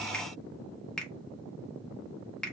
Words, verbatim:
(no speech)